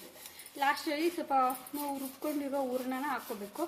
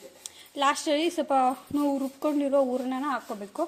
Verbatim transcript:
ಲಾಸ್ಟಲ್ಲಿ ಸ್ವಲ್ಪ ನಾವು ರುಬ್ಕೊಂಡಿರೋ ಹೂರಣನ ಹಾಕ್ಕೋಬೇಕು.